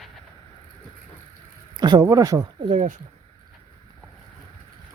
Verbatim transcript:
আসো ওপরে আসো, এই জায়গায় আসো।